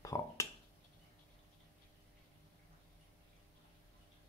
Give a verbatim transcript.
pot.